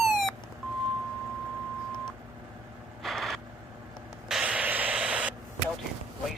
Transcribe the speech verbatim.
County, Way